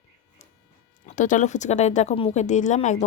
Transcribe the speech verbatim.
তো চলো ফুচকাটা দেখো মুখে দিয়ে দিলাম একদম